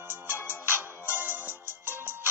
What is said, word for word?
(no speech)